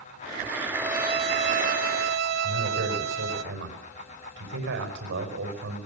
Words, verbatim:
I'm in a very good service home. You think I ought to love old home